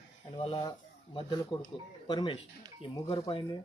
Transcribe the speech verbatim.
and వాళ్ళ మధ్యలో కొడుకు పరమేష్, ఈ ముగ్గురు పైన